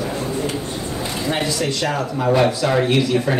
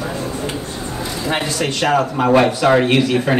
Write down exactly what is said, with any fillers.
And I just say shout out to my wife. Sorry to use you for an